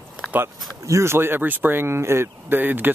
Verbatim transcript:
But usually every spring it, it gets